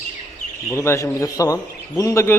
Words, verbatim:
Bunu ben şimdi bir de tutamam. Bunu da göz